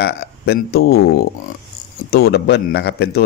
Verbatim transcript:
เป็นตู้ตู้ดับเบิลนะครับเป็นตู้